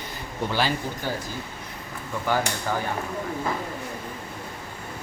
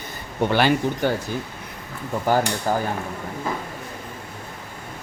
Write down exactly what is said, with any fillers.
இப்போ லைன் கொடுத்தாச்சு. இப்போ பாருங்கள் சாவி ஆன் பண்ணுறேன்.